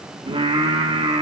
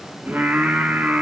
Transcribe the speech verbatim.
(no speech)